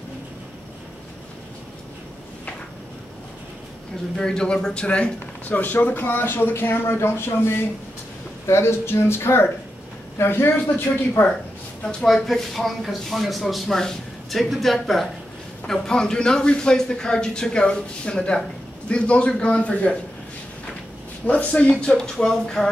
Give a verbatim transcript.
You guys are very deliberate today. So show the class, show the camera, don't show me. That is Jim's card. Now here's the tricky part. That's why I picked Peng, because Peng is so smart. Take the deck back. Now Peng, do not replace the card you took out in the deck. These, those are gone for good. Let's say you took twelve cards.